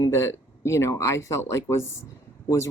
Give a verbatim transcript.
that, you know, I felt like was